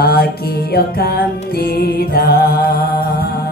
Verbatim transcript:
기억합니다.